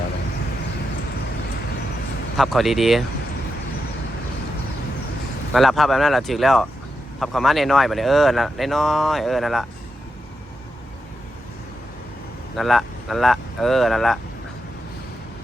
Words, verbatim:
พับเขาดีๆนั่นละพับแบบนั้นเราถึงแล้วพับเขามาน้อยๆไปเลยเออน้อยๆเออนั่นละนั่นละนั่นละเออนั่นละ